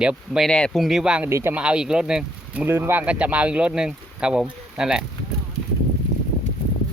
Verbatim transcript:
เดี๋ยวไม่แน่พรุ่งนี้ว่างเดี๋ยวจะมาเอาอีกรถนึงมื้อลืนว่างก็จะมาเอาอีกรถนึงครับผมนั่นแหละ